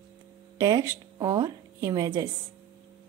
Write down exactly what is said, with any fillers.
text or images.